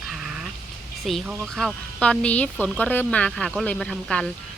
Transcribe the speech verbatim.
ขาสีเขาก็เข้าตอนนี้ฝนก็เริ่มมาค่ะก็เลยมาทำการ